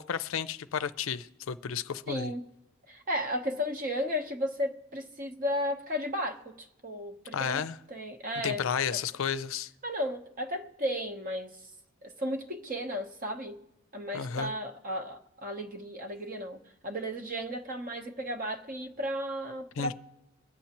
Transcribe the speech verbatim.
pra frente de Paraty. Foi por isso que eu falei. Sim. É, a questão de Angra é que você precisa ficar de barco, tipo, porque não Ah, tem. é? Não tem É, praia, essas coisas? ah, não, até tem, mas são muito pequenas, sabe? É mais Aham. tá. A, a alegria. Alegria não. A beleza de Angra tá mais em pegar barco e ir pra, pra